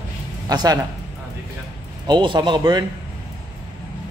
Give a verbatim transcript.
Asa na? Ah, dito ka. Oo, sama ka, Bern.